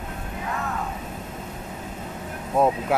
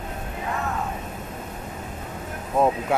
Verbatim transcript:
Oh, bukan.